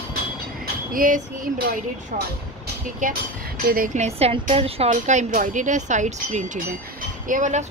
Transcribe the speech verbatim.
ये इसकी embroidered shawl, ठीक है। ये देख लें, सेंटर शॉल का एम्ब्रॉयडर्ड है, साइड्स प्रिंटेड है। ये वाला